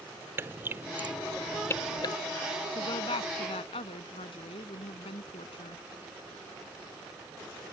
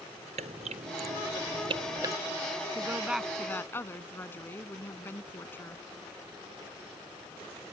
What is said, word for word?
To go back to that other drudgery would have been torture.